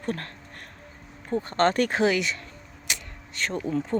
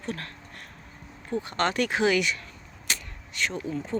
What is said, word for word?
พุ่นภูเขาที่เคยโชว์อุ่มภู